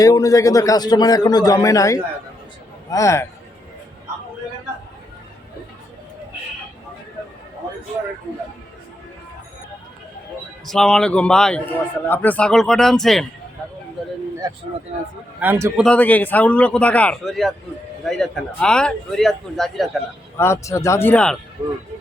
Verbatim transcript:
এই অনুযায়ী কিন্তু কাস্টমার এখনো জমে নাই। হ্যাঁ আসসালামু আলাইকুম ভাই, আপনি ছাগল কটা আনছেন? আনছে কোথা থেকে? ছাগলগুলো কোথাকার? হ্যাঁ আচ্ছা জাজিরার।